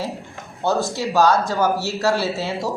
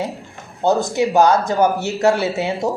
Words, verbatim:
और उसके बाद जब आप ये कर लेते हैं तो